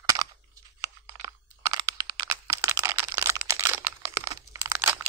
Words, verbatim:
(no speech)